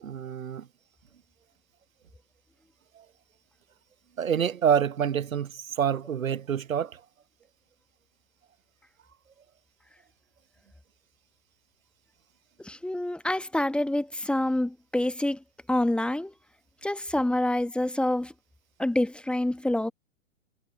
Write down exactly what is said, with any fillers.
Mm, any uh, recommendations for where to start? Hmm, I started with some basic online, just summarizes of a different philosophy.